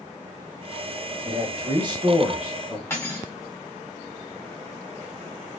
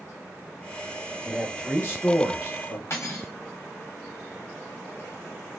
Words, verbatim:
We have three stores.